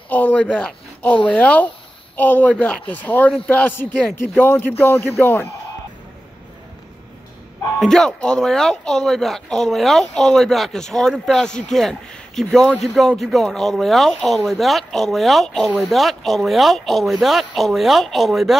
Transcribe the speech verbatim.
all the way back, all the way out, all the way back, as hard and fast as you can. Keep going, keep going, keep going. And go, all the way out, all the way back, all the way out, all the way back, as hard and fast as you can. Keep going, keep going, keep going, all the way out, all the way back, all the way out, all the way back, all the way out, all the way back, all the way out, all the way back.